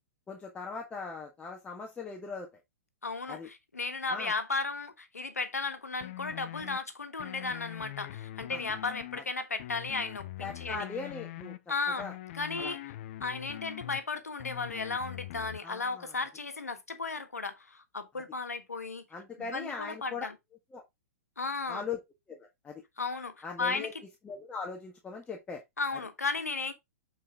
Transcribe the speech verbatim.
కొంచెం తర్వాత చాలా సమస్యలు ఎదురవుతాయి. అవును. అది. నేను నా ఆ! వ్యాపారం ఇది పెట్టాలనుకున్నాను కూడా డబ్బులు దాచుకుంటూ ఉండేదాన్ననమాట. అంటే వ్యాపారం ఎప్పటికైనా పెట్టాలి ఆయన్నొప్పించి అని. పెట్టాలి అని నువ్వు ఆ! చక్కగా కానీ అలా. ఆయనేంటంటే భయపడుతూ ఉండేవాళ్ళు. ఎలా ఉండిద్దా అని. అలా ఆ! ఒకసారి అది. చేసి నష్టపోయారు కూడా. అప్పుల అది. పాలైపోయి అందుకని ఇబ్బంది కూడా ఆయన కూడా పడ్డాం. కొంచెం ఆ! ఆలోచించేవారు. అది. అవును. ఆ నిర్ణయం ఆయనకి తీసుకునేముందు ఆలోచించుకోమని చెప్పారు. అవును. అది. కానీ నేనేం